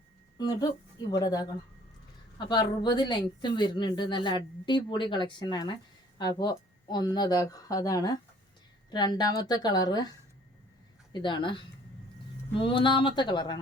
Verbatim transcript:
എന്നിട്ട് ഇവിടെ ഇതാക്കണം. അപ്പോൾ അറുപത് ലെങ്ത്തും വരുന്നുണ്ട്. നല്ല അടിപൊളി കളക്ഷനാണ്. അപ്പോൾ ഒന്നതാ അതാണ്. രണ്ടാമത്തെ കളറ് ഇതാണ്. മൂന്നാമത്തെ കളറാണ്.